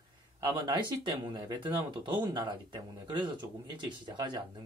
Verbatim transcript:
아마 날씨 때문에 베트남은 또 더운 나라이기 때문에 그래서 조금 일찍 시작하지 않는